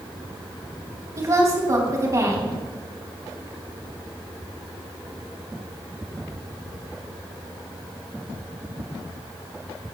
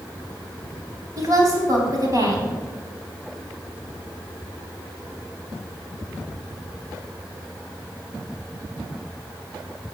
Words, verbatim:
He closed the book with a bang.